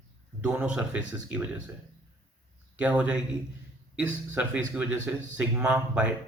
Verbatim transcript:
दोनों सरफेसेस की वजह से क्या हो जाएगी, इस सरफेस की वजह से सिग्मा बाय